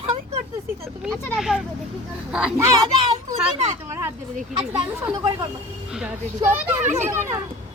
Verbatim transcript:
আমি করতেছি না তুমি আচ্ছা না করবে দেখি করবে আরে আমি পুজি না তোমার হাত ধরে দেখি আচ্ছা আমি সুন্দর করে করব সত্যি আমি না